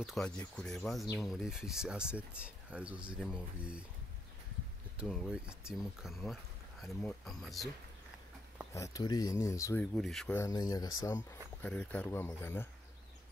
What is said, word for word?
twagiye kureba zimwe muri fixed asset arizo ziri mu bitungo itimukanwa, harimo amazu. Turi iyi ni inzu igurishwa hano i Nyagasambu mu karere ka Rwamagana.